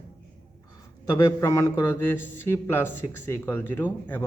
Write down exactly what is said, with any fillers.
তবে প্রমাণ করো যে C plus six equal zero এবং